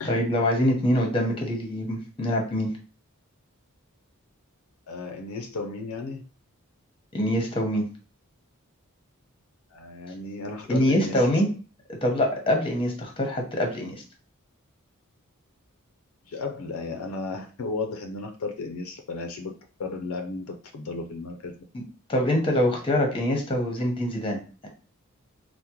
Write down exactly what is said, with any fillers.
طيب لو عايزين اتنين قدام ميكاليلي نلعب بمين؟ آه انيستا ومين يعني؟ انيستا ومين؟ آه يعني انا اخترت انيستا انيستا. ومين؟ طب لا، قبل انيستا اختار حد قبل انيستا. مش قبل يعني انا واضح ان انا اخترت انيستا، فانا هسيبك تختار اللاعب اللي انت بتفضله في المركز ده. طب انت لو اختيارك انيستا وزين الدين زيدان